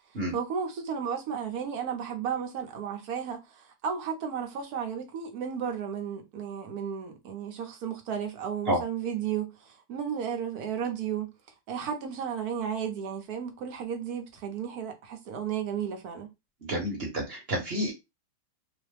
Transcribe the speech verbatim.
إمم. فباكون مبسوطة لمّا باسمع أغاني أنا باحبها مثلًا أو عارفاها أو حتى ما أعرفهاش وعجبتني من برّه، من م من يعني شخص مختلف أو آه. مثلًا فيديو، من ر راديو، آآ حد مشغّل أغاني عادي يعني فاهم؟ كل الحاجات دي بتخلّيني ح أحس الأغنية جميلة فعلًا. جميل جدًا. كان في